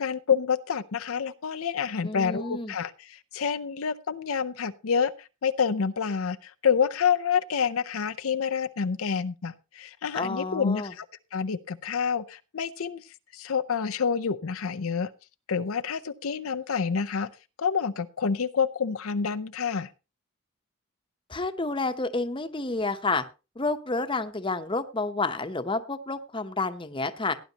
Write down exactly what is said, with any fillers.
การปรุงรสจัดนะคะแล้วก็เลี่ยงอาหารอืแปรรูปค่ะมเช่นเลือกต้มยำผักเยอะไม่เติมน้ำปลาหรือว่าข้าวราดแกงนะคะที่ไม่ราดน้ำแกงค่ะอาอ๋อหารญี่ปุ่นนะคะแบบปลาดิบกับข้าวไม่จิ้มโชเอ่อโชยุนะคะเยอะหรือว่าถ้าสุกี้น้ำใสนะคะก็เหมาะกับคนที่ควบคุมความดันค่ะ ถ้าดูแลตัวเองไม่ดีอะค่ะโรคเรื้อรังกับอย่างโรคเบาหวานหรือว่าพวกโรคความดันอย่างเงี้ยค่ะ